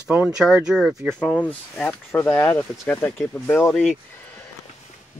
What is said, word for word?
phone charger if your phone's apt for that, if it's got that capability.